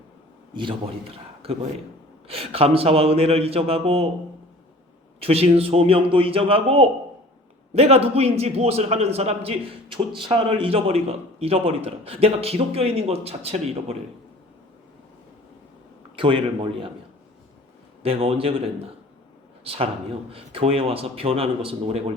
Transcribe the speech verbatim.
잃어버리더라. 그거예요. 감사와 은혜를 잊어가고 주신 소명도 잊어가고 내가 누구인지 무엇을 하는 사람인지 조차를 잃어버리가, 잃어버리더라. 내가 기독교인인 것 자체를 잃어버려요. 교회를 멀리하면. 내가 언제 그랬나? 사람이요, 교회에 와서 변하는 것은 오래 걸립니다.